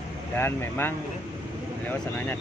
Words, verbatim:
Dan memang beliau senangnya